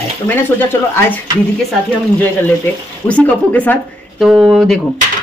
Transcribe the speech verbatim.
तो मैंने सोचा चलो आज दीदी के साथ ही हम एंजॉय कर लेते हैं उसी कपड़ों के साथ। तो देखो